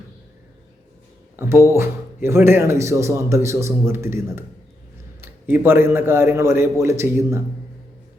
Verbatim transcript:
അപ്പോൾ എവിടെയാണ് വിശ്വാസവും അന്ധവിശ്വാസവും വേർതിരിയുന്നത്? ഈ പറയുന്ന കാര്യങ്ങൾ ഒരേപോലെ ചെയ്യുന്ന